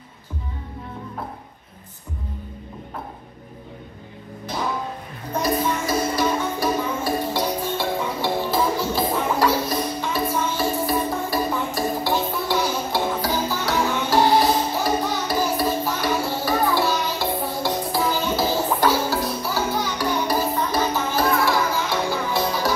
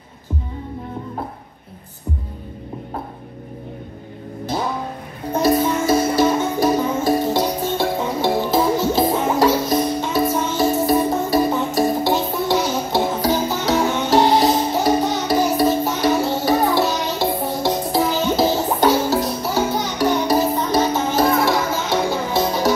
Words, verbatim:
(no speech)